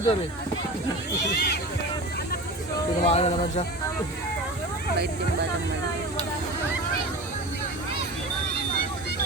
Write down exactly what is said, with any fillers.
Hindi kumakain na naman siya. Bait yung batang mali.